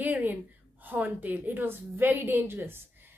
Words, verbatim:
Hungarian horntail. It was very dangerous.